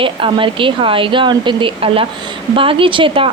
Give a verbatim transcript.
అమర్కి హాయిగా ఉంటుంది. అలా బాగీ చేత